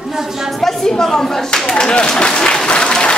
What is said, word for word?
Спасибо вам большое.